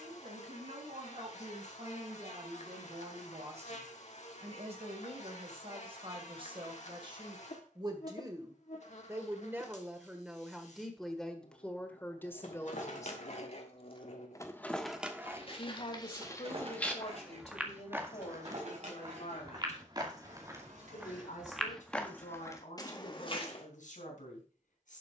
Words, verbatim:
Stephen could no more help being claiming daddy than born in Boston. And as their leader has satisfied herself that she would do, they would never let her know how deeply they deplored her disabilities. She had the supreme misfortune to be in accord with their environment. I slipped from the drive onto the verge of the shrubbery.